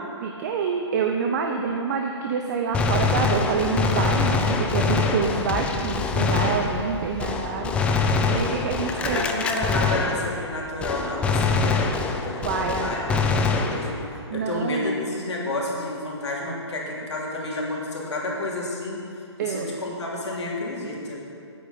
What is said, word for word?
Fiquei. Eu e meu marido. E meu marido queria sair lá fora pra ver. Eu falei, não vai, porque depois vai que não tem nada. E a gente vai. Eu tenho medo desses negócios de fantasma, porque aqui em casa também já aconteceu cada coisa assim. E se eu te contar, você nem acredita.